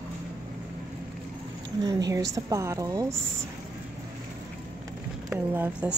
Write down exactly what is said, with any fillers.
And then here's the bottles. I love this